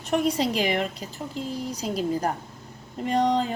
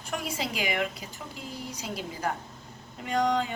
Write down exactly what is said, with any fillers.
촉이 생겨요. 이렇게 촉이 생깁니다. 그러면